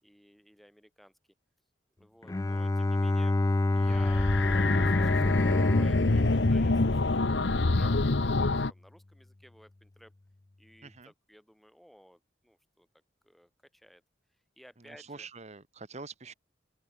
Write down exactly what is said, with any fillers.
и, или американский. Вот. Но, тем не менее, я на русском языке бывает какой-нибудь рэп, и uh-huh. так я думаю, о, ну что, так качает. И опять ну, слушай, же... хотелось бы еще